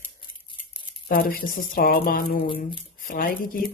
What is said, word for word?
Dadurch, dass das Trauma nun freigegeben